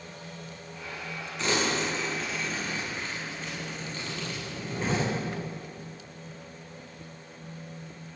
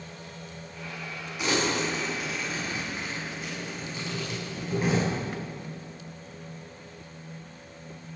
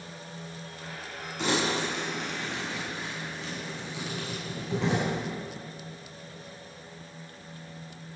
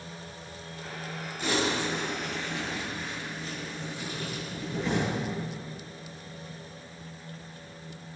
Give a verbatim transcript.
(no speech)